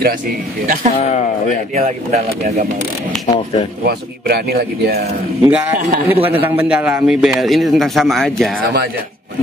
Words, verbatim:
Inspirasi ya. Ah, ya. Dia lagi mendalami agama Allah. Oke. Okay. Termasuk Ibrani lagi dia. Enggak, ini bukan tentang mendalami Bel, ini tentang sama aja. Sama aja.